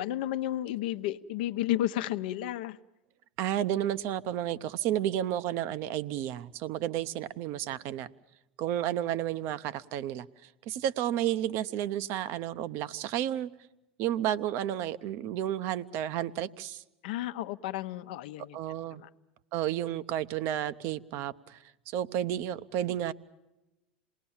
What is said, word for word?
Ano naman yung ibibi ibibili mo sa kanila? Ah, dun naman sa mga pamangkin ko kasi nabigyan mo ako ng ano, idea. So maganda yung sinabi mo sa'kin na kung ano nga naman yung mga karakter nila. Kasi totoo mahilig nga sila dun sa ano, Roblox tsaka yung yung bagong ano ngayon, yung Hunter Huntrix. Ah, oo parang oo yun, yun nga Oo, tama. oo yung cartoon na K-pop. So puwede yu puwede nga